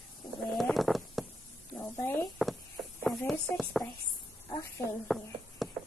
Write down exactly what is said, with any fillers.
where nobody ever expects a thing here.